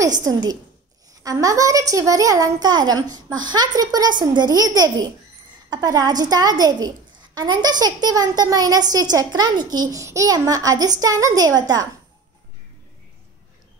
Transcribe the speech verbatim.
వేస్తుంది. అమ్మవారి చివరి అలంకారం మహాత్రిపుర సుందరీదేవి, అపరాజితాదేవి. అనంత శక్తివంతమైన శ్రీ చక్రానికి ఈ అమ్మ అధిష్టాన దేవత.